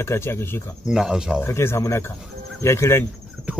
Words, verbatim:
ka ci a gaishe ka ina ansawa ka kai samu naka ya kira ni